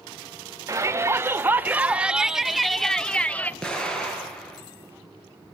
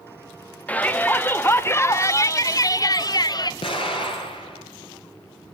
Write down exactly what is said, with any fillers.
(no speech)